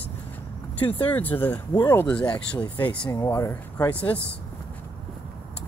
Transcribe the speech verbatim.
Two-thirds of the world is actually facing water crisis.